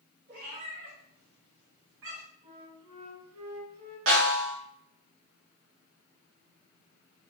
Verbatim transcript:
(no speech)